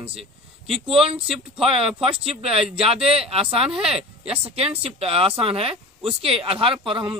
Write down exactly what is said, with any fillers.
से कि कौन शिफ्ट फर्स्ट शिफ्ट ज्यादा आसान है या सेकेंड शिफ्ट आसान है, उसके आधार पर हम